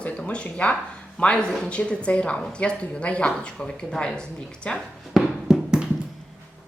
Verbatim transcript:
Тому що я маю закінчити цей раунд. Я стою на ялочку, викидаю з ліктя.